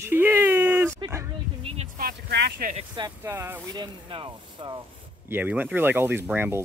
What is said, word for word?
She is! We picked a really convenient spot to crash it, except uh, we didn't know, so... Yeah, we went through like all these brambles.